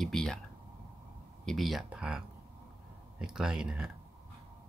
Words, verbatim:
อิบิยะอิบิยะพาร์คใกล้ๆนะฮะ